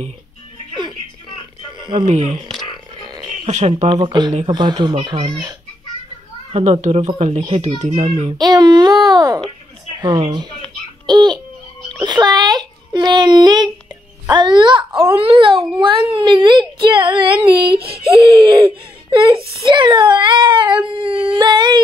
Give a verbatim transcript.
ami ashan pa vakal le kha bathroom akhan hano tur vakal le khedu din ami emmo ha e five minute Allah omlo one minute journey